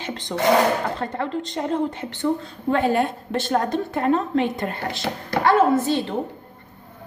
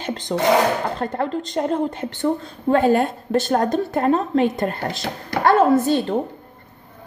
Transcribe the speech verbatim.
تحبسوه ابخي تعاودوا تشعلوه وتحبسوه. وعلاه؟ باش العظم تاعنا ما يترحلش. الوغ نزيدو